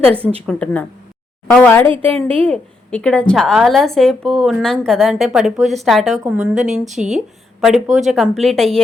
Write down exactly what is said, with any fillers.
దర్శించుకుంటున్నాం. మా వాడైతే అండి ఇక్కడ చాలాసేపు ఉన్నాం కదా, అంటే పడి పూజ స్టార్ట్ అవ్వక ముందు నుంచి పడి పూజ కంప్లీట్ అయ్యే